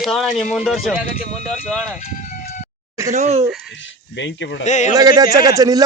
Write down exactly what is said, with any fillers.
ಸೋಣನಿ ಮುಂದುವರ್ಸು ಮುಂದುವರ್ಸು ಅಣ್ಣ ಬೆಂಕಿ ಬಿಡು.